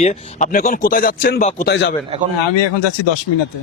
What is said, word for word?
আপনি এখন কোথায় যাচ্ছেন বা কোথায় যাবেন? এখন আমি এখন যাচ্ছি দশ মিনিটে।